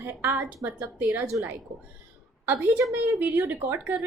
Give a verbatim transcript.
है आज मतलब तेरह जुलाई को। अभी जब मैं ये वीडियो रिकॉर्ड कर रही